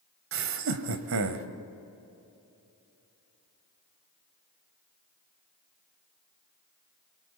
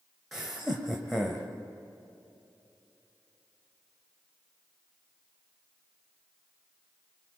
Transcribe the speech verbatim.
(no speech)